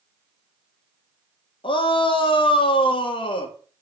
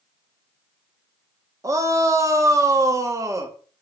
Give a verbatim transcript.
Oh!